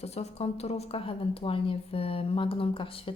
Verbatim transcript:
To co w konturówkach, ewentualnie w magnumkach świetlanych